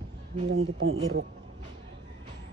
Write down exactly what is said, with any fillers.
Lang di pang irok.